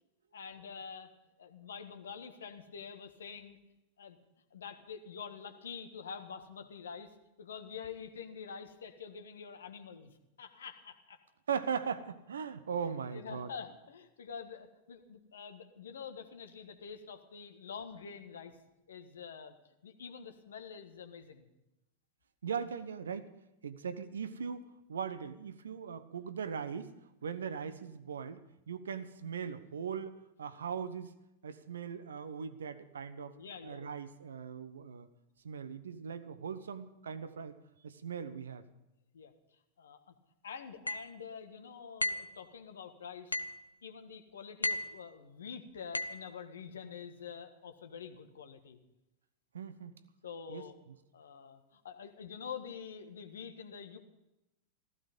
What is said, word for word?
and uh, uh, my Bengali friends there were saying uh, that you're lucky to have basmati rice because we are eating the rice that you're giving your animals. Oh my you know, God. Because, uh, you know, definitely the taste of the long grain rice is, uh, the, even the smell is amazing. Yeah, yeah, yeah, right. Exactly. If you, what it is, if you uh, cook the rice, when the rice is boiled, you can smell whole uh, house is uh, smell uh, with that kind of yeah, yeah. Uh, rice uh, uh, smell. It is like a wholesome kind of rice, uh, smell we have. Yeah. Uh, and, and uh, you know, talking about rice, even the quality of uh, wheat uh, in our region is uh, of a very good quality. Mm-hmm. So, yes. uh, uh, you know, the, the wheat in the U